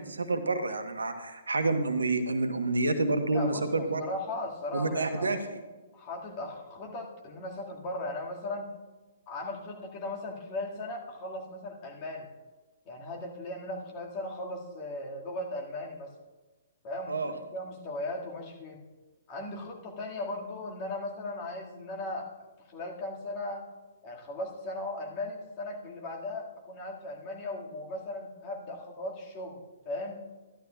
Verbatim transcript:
تسافر بره، يعني مع حاجه من أمني- من امنياتي برضو ان لا أنا بص، اسافر بره، الصراحة ومن الصراحة أنا اهدافي. حاطط أخ- خطط إن أنا أسافر بره. يعني أنا مثلا عامل خطة كده مثلا في خلال سنة أخلص مثلا ألماني. يعني هدف ليا إن أنا في خلال سنة أخلص آه، لغة ألماني مثلا. فاهم؟ وداخل اه. فيها مستويات وماشي فيها. عندي خطة تانية برضو إن أنا مثلا عايز إن أنا في خلال كام سنة، يعني خلصت سنة أهو ألماني، في السنة اللي بعدها أكون قاعد في ألمانيا ومثلا هبدأ خطوات الشغل. فاهم؟